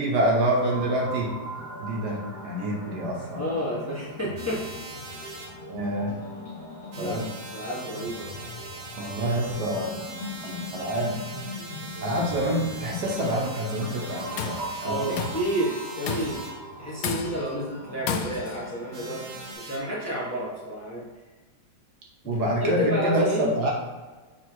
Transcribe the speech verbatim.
بقى النهارده دلوقتي دي ده يعني يجري اصلا. اه والله يا اسطى العاب العاب زمان احساسها العاب كانت زمان بتبقى اه كتير كتير تحس ان انت لو نزلت لعبه زي العاب زمان كده مش ما حدش يعبرها بصراحه. وبعد كده كده اصلا